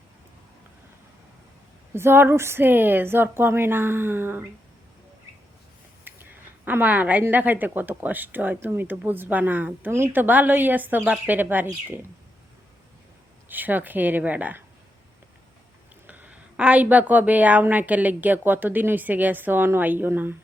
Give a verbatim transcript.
জ্বর উঠছে, জ্বর কমে না। আমার রান্না খাইতে কত কষ্ট হয় তুমি তো বুঝবা না। তুমি তো ভালোই আছো বাপের বাড়িতে, শখের বেড়া। আইবা কবে? আও না কে লেগিয়া কতদিন হইছে গেছো, অন আইও না।